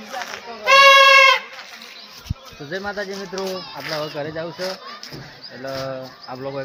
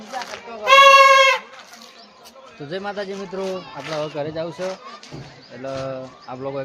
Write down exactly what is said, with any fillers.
તો જય માતાજી મિત્રો, આપણે હવે ઘરે જ આવશે એટલે આ બ્લોગ